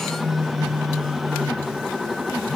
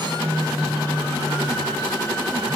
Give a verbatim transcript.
(no speech)